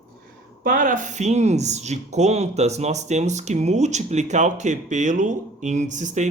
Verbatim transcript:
Para fins de contas, nós temos que multiplicar o quê? Pelo índice